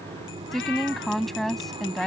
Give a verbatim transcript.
Thickening contrasts and